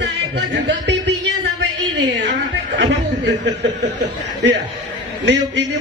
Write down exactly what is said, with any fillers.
Eko juga pipinya sampai ini ya. Apa? Iya. Niup ini